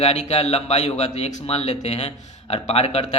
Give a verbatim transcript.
गाड़ी का लंबाई होगा तो एक्स मान लेते हैं और पार करता